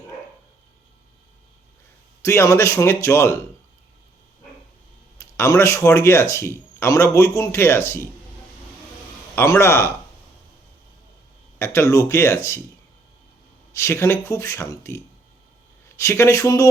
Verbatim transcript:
তুই আমাদের সঙ্গে চল, আমরা স্বর্গে আছি, আমরা বৈকুণ্ঠে আছি, আমরা একটা লোকে আছি, সেখানে খুব শান্তি, সেখানে সুন্দর